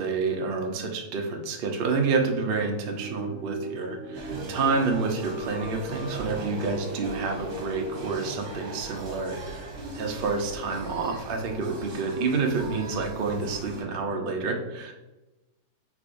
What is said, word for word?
they are on such a different schedule. I think you have to be very intentional with your time and with your planning of things whenever you guys do have a break or something similar as far as time off. I think it would be good, even if it means like going to sleep an hour later.